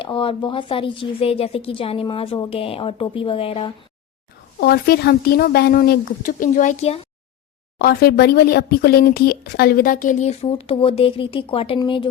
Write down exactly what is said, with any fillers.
और बहुत सारी चीज़ें जैसे कि जानेमाज़ हो गए और टोपी वगैरह। और फिर हम तीनों बहनों ने गुपचुप एंजॉय किया। और फिर बड़ी वाली अप्पी को लेनी थी अलविदा के लिए सूट, तो वो देख रही थी कॉटन में जो